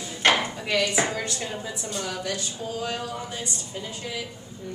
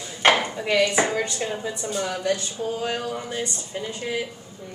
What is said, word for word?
Okay, so we're just gonna put some uh, vegetable oil on this to finish it.